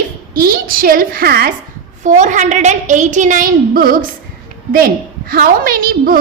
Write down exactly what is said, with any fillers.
If each shelf has four hundred eighty-nine books, then how many books